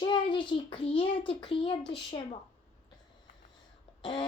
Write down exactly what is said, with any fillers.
Cześć dzieci, klienty, klienty, siema.